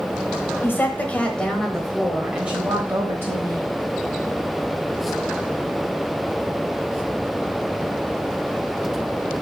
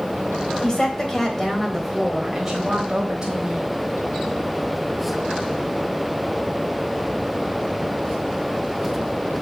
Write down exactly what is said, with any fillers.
He set the cat down on the floor, and she walked over to him.